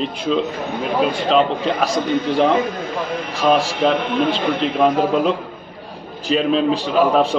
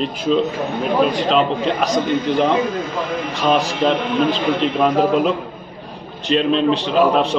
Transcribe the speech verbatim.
medical staff के असल इंतजाम खास कर municipality Ganderbal chairman mister Altaf